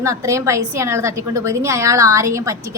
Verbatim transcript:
അത്രയും പൈസയാണ് അയാൾ തട്ടിക്കൊണ്ട് പോയത്. ഇനി അയാൾ ആരെയും പറ്റിക്കാൻ